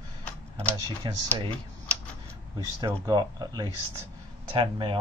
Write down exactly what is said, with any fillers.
and as you can see we've still got at least ten mil